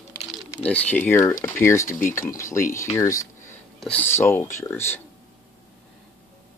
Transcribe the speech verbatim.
This kit here appears to be complete. Here's the soldiers.